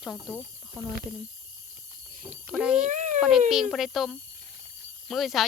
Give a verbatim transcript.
สองตัวเขาน้อยตัวนึงพอได้พอได้ปิ้งพอได้ต้มมื้อเช้า